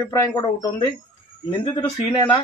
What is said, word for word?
అభిప్రాయం కూడా ఒకటి ఉంది. నిందితుడు సీనేనా